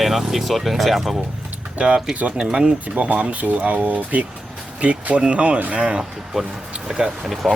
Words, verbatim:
เนาะพริกสดถึงแซ่บครับผมจะพริกสดเนี่ยมันสิบ่หอมสู่เอาพริกพริกป่นเฮาน่ะนะพริกป่นแล้วก็อันนี้ของ